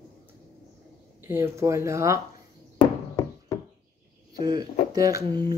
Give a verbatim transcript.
Et voilà. Se termine.